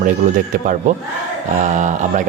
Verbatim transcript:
আমরা এগুলো দেখতে পারবো। আমরা